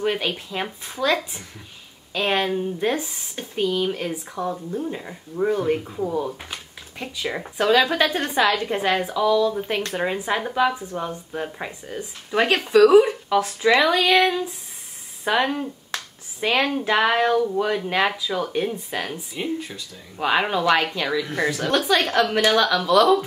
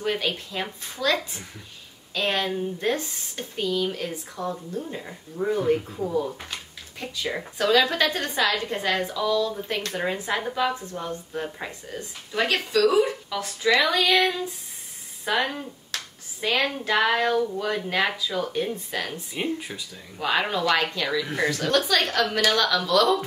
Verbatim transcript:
with a pamphlet. And this theme is called Lunar. Really cool picture. So we're gonna put that to the side because it has all the things that are inside the box as well as the prices. Do I get food? Australian sun sandalwood natural incense. Interesting. Well, I don't know why I can't read cursive. It looks like a manila envelope.